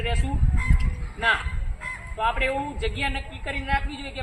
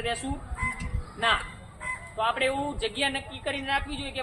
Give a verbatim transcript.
રહેશું ના, તો આપણે એવું જગ્યા નક્કી કરીને રાખવી જોઈએ કે